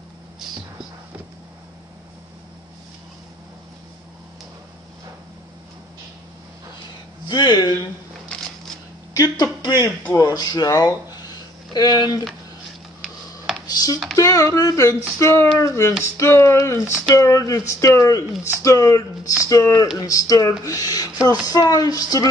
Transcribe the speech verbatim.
Then get the paintbrush out and stir it and stir it and stir it and stir it and stir it and stir it and stir it and stir it for five, three.